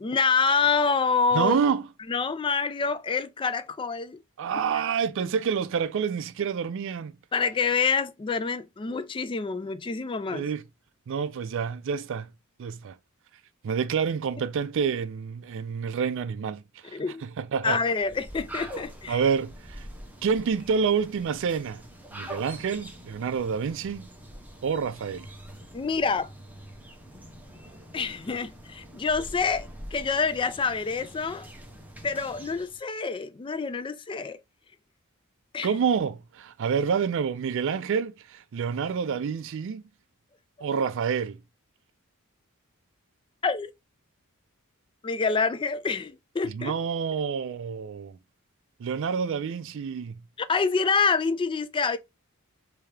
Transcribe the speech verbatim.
No, No. no, Mario, el caracol. Ay, pensé que los caracoles ni siquiera dormían. Para que veas, duermen muchísimo, muchísimo más. Eh, no, pues ya, ya está, ya está. Me declaro incompetente en, en el reino animal. A ver. A ver, ¿quién pintó la última cena? ¿Miguel Ángel, Leonardo da Vinci o Rafael? Mira, yo sé que yo debería saber eso, pero no lo sé, Mario, no lo sé. ¿Cómo? A ver, va de nuevo. ¿Miguel Ángel, Leonardo da Vinci o Rafael? Miguel Ángel. No. Leonardo da Vinci. Ay, si era Da Vinci, yo es que Da